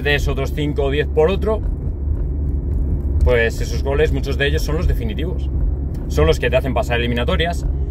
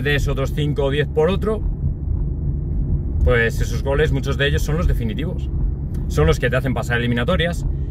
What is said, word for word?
des otros cinco o diez por otro, pues esos goles, muchos de ellos son los definitivos. Son los que te hacen pasar eliminatorias.